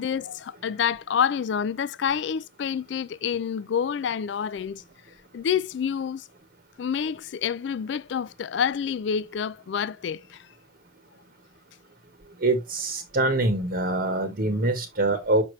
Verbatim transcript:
this that horizon, the sky is painted in gold and orange. This views makes every bit of the early wake up worth it. It's stunning. Uh, the mist uh, op-